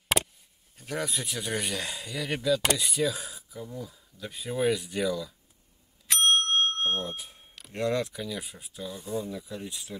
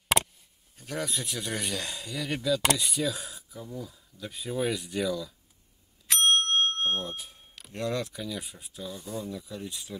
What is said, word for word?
Здравствуйте, друзья. Я, ребята, из тех, кому до всего есть дело. Вот. Я рад, конечно, что огромное количество